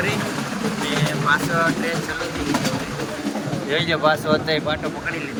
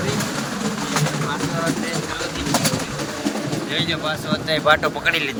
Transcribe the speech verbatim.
પાછો ટ્રેન ચાલુ થઈ ગયો જોઈજો પાછો અત્યારે પાટો પકડી લીધો